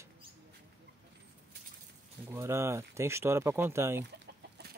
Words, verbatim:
Agora tem história pra contar, hein?